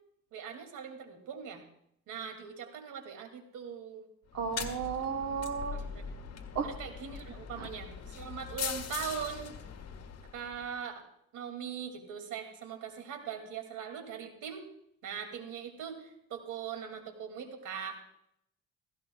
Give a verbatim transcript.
W A-nya saling terhubung ya. Nah, diucapkan lewat W A gitu. Oh. Oh. Terus kayak gini udah umpamanya. Selamat ulang tahun Kak Naomi gitu. Semoga sehat, bahagia selalu dari tim. Nah, timnya itu toko, nama tokomu itu, Kak.